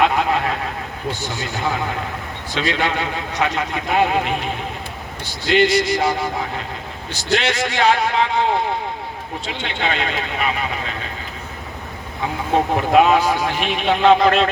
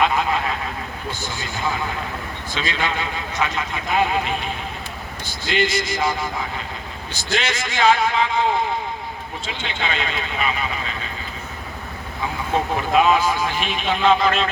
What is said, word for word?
आता है वो संविधान है। संविधान खाली किताब नहीं, इस देश की आत्मा है। इस देश की आत्मा को कुचलने का ये काम कर रहे हैं। हमको बर्दाश्त नहीं करना पड़ेगा।